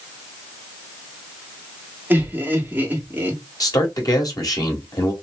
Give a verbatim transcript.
Start the gas machine and we'll